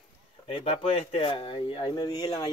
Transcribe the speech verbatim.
Eh, va pues, este, ahí, ahí me vigilan.